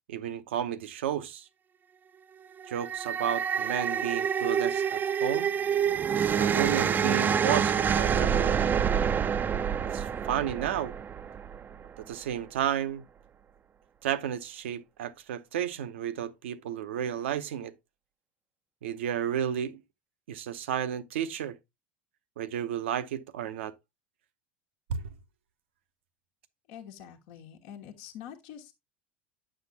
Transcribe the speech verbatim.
Even in comedy shows, jokes about men being clueless at home end up being awesome. It's funny now, but at the same time, definitely shape expectation without people realizing it. Media really is a silent teacher, whether we like it or not. Exactly. And it's not just